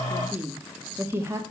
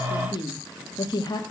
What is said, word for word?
Kasi, kasi hot